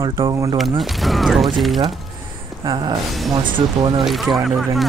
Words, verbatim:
Molto കൊണ്ട് വന്ന് throw ചെയ്യുക. മോൺസ്റ്റർ പോകുന്ന വഴിക്കാണ് ഒരു